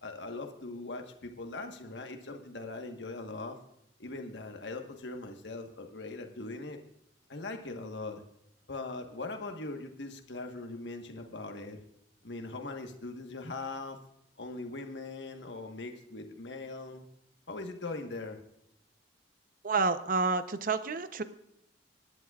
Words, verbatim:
I, I love to watch people dancing, right? It's something that I enjoy a lot, even that I don't consider myself uh, great at doing it. I like it a lot. But what about your, your this classroom you mentioned about it? I mean, how many students you have? Only women or mixed with male? How is it going there? Well, uh, to tell you the truth,